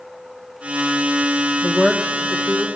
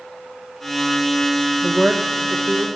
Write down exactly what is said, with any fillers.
The work, the field,